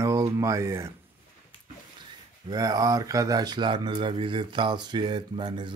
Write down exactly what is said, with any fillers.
olmayı ve arkadaşlarınıza bizi tavsiye etmeniz